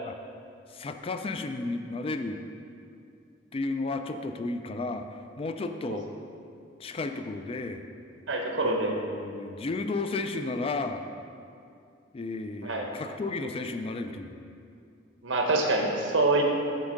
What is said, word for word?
サッカー選手になれるっていうのはちょっと遠いから、もうちょっと近いところで、近いところで柔道選手なら、えーはい、格闘技の選手になれるという。まあ確かにそうい